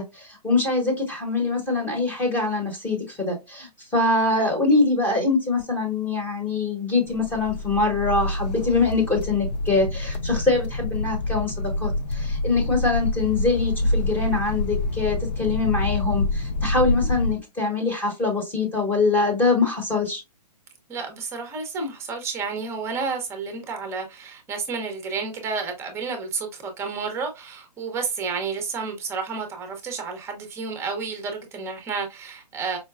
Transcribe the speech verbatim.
ومش عايزاكِ تحمّلي مثلًا أي حاجة على نفسيتِك في ده. فقولي لي بقى أنتِ مثلًا يعني جيتِ مثلًا في مرّة حبّيتِ بما إنِّك قُلتِ إنِّك شخصية بتحب إنّها تكوّن صداقات، إنِّك مثلًا تنزلي تشوفي الجيران عندِك، تتكلّمي معاهم، تحاولي مثلًا إنِّك تعملي حفلة بسيطة والّا ده ما حصلش؟ لأ، بصراحة لسه ما حصلش يعني، هو أنا سلِّمت على ناس من الجيران كده اتقابلنا بالصدفة كام مرّة، وبس يعني لسه م بصراحة ما اتعرّفتش على حد فيهم أوي لدرجة إن إحنا آآ